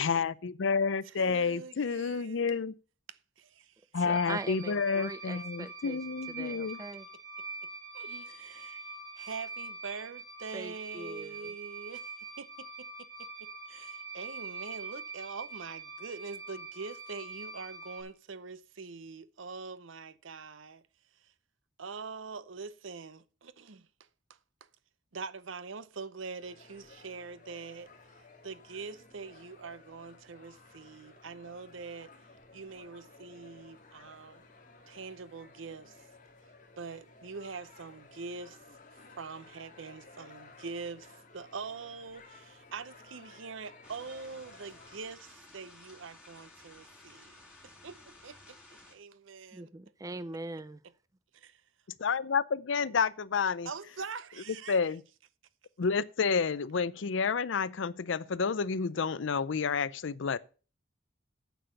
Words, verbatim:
Happy birthday to you. So Happy I am birthday. In great expectation today, okay? Happy birthday. Thank you. Amen. Look, oh my goodness, the gift that you are going to receive. Oh my God. Oh, listen. Doctor Vonnie, I'm so glad that you shared that. The gifts that you are going to receive. I know that you may receive um, tangible gifts, but you have some gifts from heaven, some gifts. The, oh, I just keep hearing, oh, the gifts that you are going to receive. Amen. Amen. Starting up again, Doctor Vonnie. I'm sorry. Listen. Listen, when Kiara and I come together, for those of you who don't know, we are actually blood